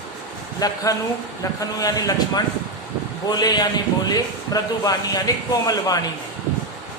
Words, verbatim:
लखनु, लखनु यानी लक्ष्मण, बोले यानी बोले, मृदुवाणी यानी कोमल वाणी।